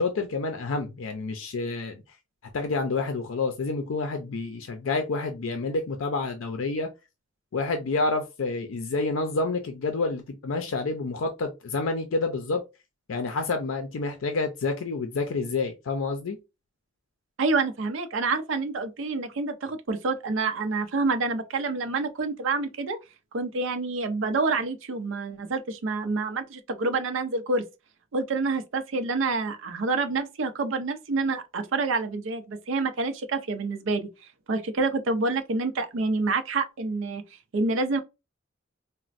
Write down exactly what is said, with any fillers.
شاطر كمان أهم، يعني مش آه، هتاخدي عند واحد وخلاص، لازم يكون واحد بيشجعك، واحد بيعمل لك متابعة دورية، واحد بيعرف آه، ازاي ينظم لك الجدول اللي تبقى ماشي عليه بمخطط زمني كده بالظبط، يعني حسب ما انت محتاجة تذاكري وبتذاكري ازاي، فاهمة قصدي؟ ايوه انا فاهماك، انا عارفه ان انت قلت لي انك انت بتاخد كورسات، انا انا فاهمه ده، انا بتكلم لما انا كنت بعمل كده، كنت يعني بدور على اليوتيوب، ما نزلتش، ما ما عملتش التجربه ان انا انزل كورس، قلت ان انا هستسهل، ان انا هدرب نفسي، هكبر نفسي ان انا اتفرج على فيديوهات، بس هي ما كانتش كافيه بالنسبه لي، فعشان كده كنت بقول لك ان انت يعني معاك حق، ان ان لازم